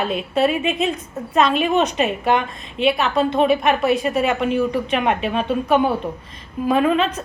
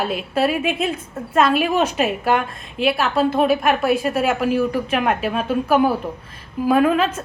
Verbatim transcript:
आले तरी देखील चांगली गोष्ट आहे का, एक आपण थोडेफार पैसे तरी आपण यूट्यूबच्या माध्यमातून कमवतो. म्हणूनच